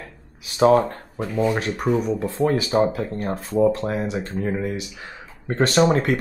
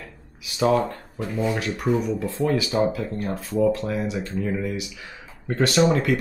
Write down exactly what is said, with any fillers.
Start with mortgage approval before you start picking out floor plans and communities, because so many people